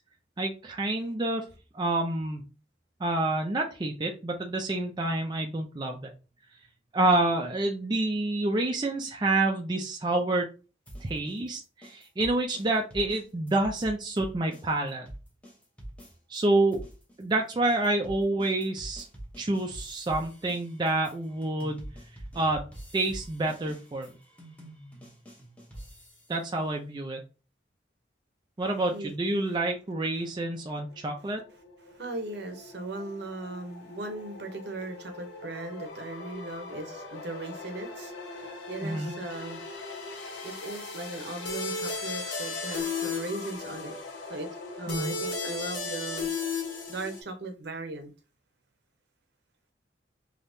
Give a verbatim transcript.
I kind of um uh not hate it, but at the same time I don't love it. Uh the raisins have this sour taste in which that it, it doesn't suit my palate. So that's why I always choose something that would uh taste better for me. That's how I view it. What about you? Do you like raisins on chocolate? Ah, yes. So, well, um, one particular chocolate brand that I really love is the Raisinets. It has, Mm-hmm. uh, it is like an oblong chocolate that has uh, raisins on it. So it, uh, I think I love the dark chocolate variant.